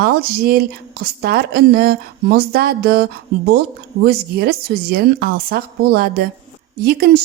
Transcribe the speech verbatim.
ал жел, құстар үні, мұздады, бұлт, өзгеріс сөздерін алсақ болады. Екінші